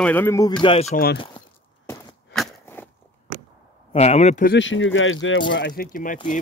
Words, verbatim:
Wait, let me move you guys. Hold on. All right, I'm going to position you guys there where I think you might be able